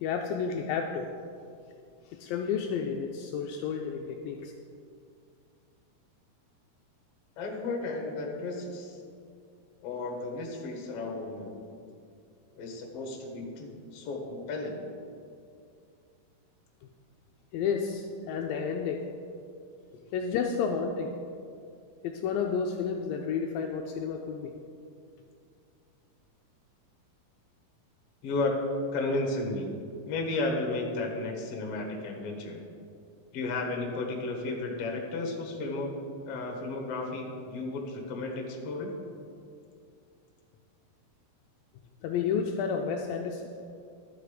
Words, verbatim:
You absolutely have to. It's revolutionary in its stor- storytelling techniques. I've heard that the twists or the mystery surrounding them is supposed to be too, so compelling. It is, and the ending. It's just so haunting. It's one of those films that redefine what cinema could be. You are convincing me. Maybe I will make that next cinematic adventure. Do you have any particular favorite directors whose filmo- uh, filmography you would recommend exploring? I'm a huge fan of Wes Anderson.